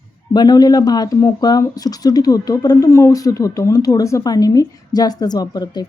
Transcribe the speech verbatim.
बनवलेला भात मोकळा सुटसुटीत होतो, परंतु मऊसूत होतो, म्हणून थोडंसं पाणी मी जास्तच वापरते.